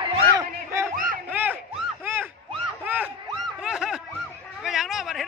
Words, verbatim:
ไม่อย่างน้อยบัดเห็น